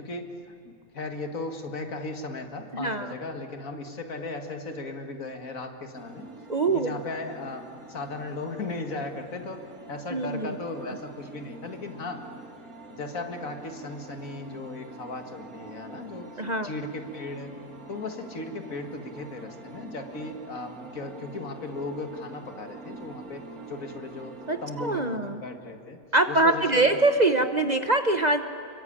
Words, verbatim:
क्योंकि खैर ये तो सुबह का ही समय था, पाँच हाँ बजे का, लेकिन हम इससे पहले ऐसे ऐसे जगह में भी गए हैं रात के समय में कि ओह जहाँ पे अ, साधारण लोग नहीं जाया करते, तो ऐसा डर का तो ऐसा कुछ भी नहीं था। लेकिन हाँ, जैसे आपने कहा कि सनसनी जो एक हवा चलती है ना, जो हाँ चीड़ के पेड़, तो वैसे चीड़ के पेड़ तो दिखे थे रास्ते में, जाकि अ, क्यों, क्योंकि वहाँ पे लोग खाना पका रहे थे, जो वहाँ पे छोटे छोटे जो अच्छा, तंबू में वो लोग बैठ रहे थे, आप उस वहाँ वजह पे से गए थे फिर आपने देखा कि हाँ